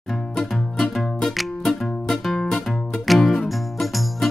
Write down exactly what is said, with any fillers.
(no speech)